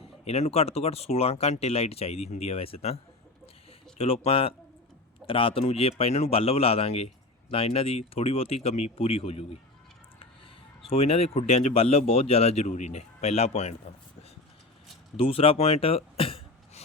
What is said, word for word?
ਇਹਨਾਂ ਨੂੰ ਘੱਟ ਤੋਂ ਘੱਟ सोलह ਘੰਟੇ ਲਾਈਟ ਚਾਹੀਦੀ ਹੁੰਦੀ ਹੈ ਵੈਸੇ ਤਾਂ। ਚਲੋ ਆਪਾਂ ਰਾਤ ਨੂੰ ਜੇ ਆਪਾਂ ਇਹਨਾਂ ਨੂੰ ਬਲਬ ਲਾ ਦਾਂਗੇ ਤਾਂ ਇਹਨਾਂ ਦੀ ਥੋੜ੍ਹੀ ਬਹੁਤੀ ਕਮੀ ਪੂਰੀ ਹੋ ਜੂਗੀ। ਸੋ ਇਹਨਾਂ ਦੇ ਖੁੱਡਿਆਂ 'ਚ ਬਲਬ ਬਹੁਤ ਜ਼ਿਆਦਾ ਜ਼ਰੂਰੀ ਨੇ, ਪਹਿਲਾ ਪੁਆਇੰਟ ਤਾਂ। ਦੂਸਰਾ ਪੁਆਇੰਟ